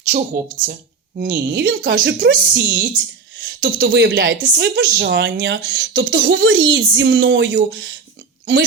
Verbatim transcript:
Чого б це? Ні, він каже, просіть. Тобто виявляйте свої бажання, тобто говоріть зі мною.